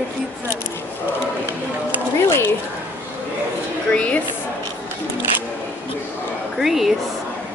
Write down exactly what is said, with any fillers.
Pizza. Really? Greece? Greece?